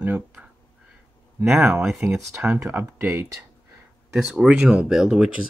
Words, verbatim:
Nope. Now I think it's time to update this original build, which is